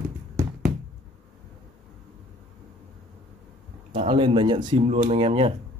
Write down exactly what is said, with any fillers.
đã lên và nhận sim luôn anh em nhé.